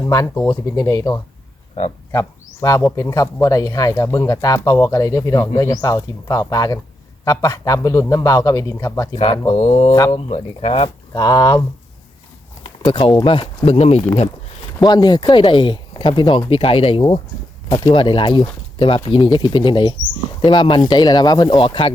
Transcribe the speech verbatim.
มันโตสิเป็นยังไงตัวครับครับว่าบ่เป็นครับบ่ได้ให้กับเบิ่งกับตาเปล่ากันเลยเด้อพี่น้องเด้ออย่าเฝ้าทิ่มเฝ้าปลากันครับปะตามไปลุ้นน้ำเบากับไอ้ดินครับว่าที่มันบ่ครับสวัสดีครับครับก็เข้ามาเบิ่งน้ำไอ้ดินครับบ่อันนี้เคยได้ครับพี่น้องปีกายได้โหก็คือว่าได้หลายอยู่แต่ว่าปีนี้จักสิเป็นจังได๋แต่ว่ามั่นใจแล้วว่าเพิ่นออกคัก